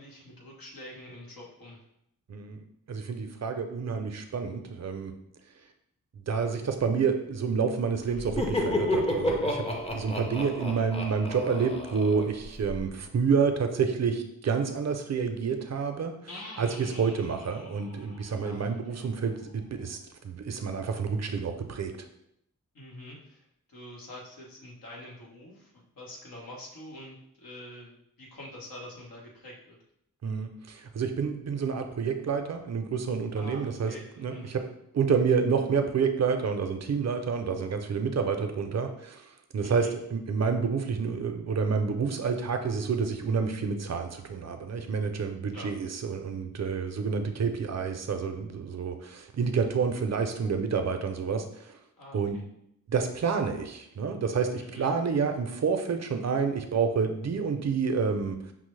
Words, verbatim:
ich mit Rückschlägen im Job um? Hm, also, ich finde die Frage unheimlich spannend, ähm, da sich das bei mir so im Laufe meines Lebens auch wirklich verändert hat. Also, ich habe so 'n paar Dinge in meinem in meinem Job erlebt, wo ich, ähm, früher tatsächlich ganz anders reagiert habe, als ich es heute mache. Und ich sage mal, in meinem Berufsumfeld ist ist man einfach von Rückschlägen auch geprägt. Mhm. Du sagst jetzt in deinem Beruf, was genau machst du und, äh, wie kommt das da, dass man da geprägt wird? Mhm. Also, ich bin bin so 'ne Art Projektleiter in 'nem größeren Unternehmen. Ah, Das okay. heißt, ne, Mhm. ich habe unter mir noch mehr Projektleiter und da sind Teamleiter und da sind ganz viele Mitarbeiter drunter. Und das Mhm. heißt, in in meinem beruflichen, äh, oder in meinem Berufsalltag ist es so, dass ich unheimlich viel mit Zahlen zu tun habe, ne? Ich manage Klar. Budgets und und, äh, sogenannte K P Is, also so so Indikatoren für Leistung der Mitarbeiter und so was. Ah, okay. Und das plane ich, ne? Das heißt, ich Mhm. plane ja im Vorfeld schon ein, ich brauche die und die, ähm